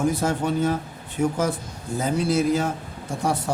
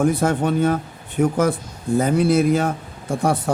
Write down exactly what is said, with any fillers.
Polysiphonia, Fucus, laminaria तथा